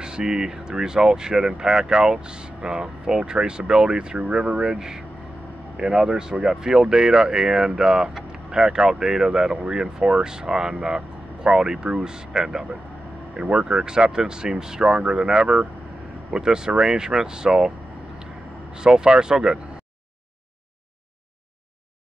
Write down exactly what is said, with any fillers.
See the results shed in pack outs, uh, full traceability through River Ridge and others. So we got field data and uh, pack out data that'll reinforce on uh, quality brews end of it. And worker acceptance seems stronger than ever with this arrangement. So, so far so good.